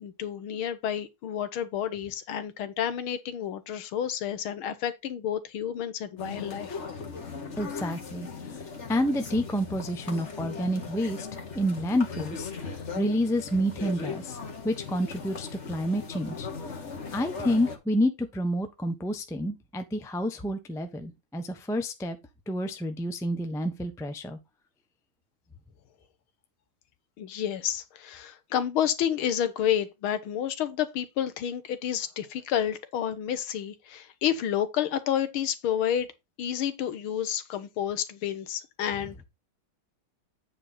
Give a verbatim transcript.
to nearby water bodies and contaminating water sources and affecting both humans and wildlife. Exactly. And the decomposition of organic waste in landfills releases methane gas, which contributes to climate change. I think we need to promote composting at the household level as a first step towards reducing the landfill pressure. Yes, composting is a great, but most of the people think it is difficult or messy. If local authorities provide easy to use compost bins and